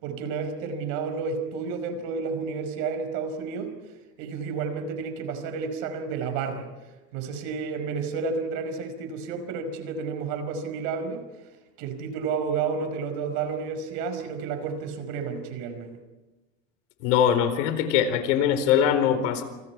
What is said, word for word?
porque una vez terminados los estudios dentro de las universidades en Estados Unidos, ellos igualmente tienen que pasar el examen de la barra. No sé si en Venezuela tendrán esa institución, pero en Chile tenemos algo asimilable, que el título de abogado no te lo da la universidad, sino que la Corte Suprema en Chile al menos. No, no, fíjate que aquí en Venezuela no pasa.